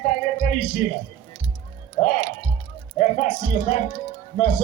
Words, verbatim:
da letra em cima. Ó, é facinho, tá? Nós